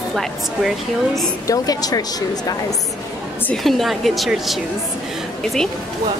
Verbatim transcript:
flat squared heels. Don't get church shoes, guys. Do not get church shoes. Easy? What?